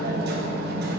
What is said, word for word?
(no speech)